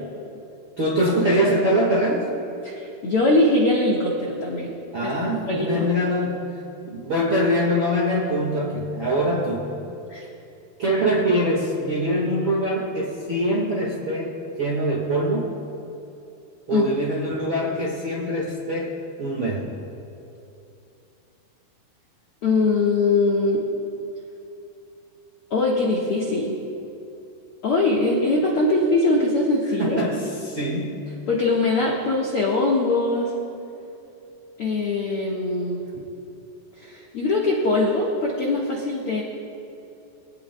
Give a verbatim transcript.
¿Tú, ¿Tú escogerías aceptar la carrera? Yo elegiría el helicóptero también. Ah, no, voy perdiendo, no gana el punto aquí. Ahora tú. ¿Qué prefieres? ¿Vivir en un lugar que siempre esté lleno de polvo o vivir en un lugar que siempre esté húmedo? Mmm. ¡Ay, qué difícil! ¡Ay, es bastante difícil aunque sea sencillo! Sí. Porque la humedad produce hongos. Eh, yo creo que polvo, porque es más fácil de